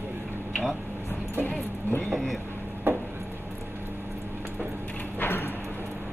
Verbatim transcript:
А? Нет.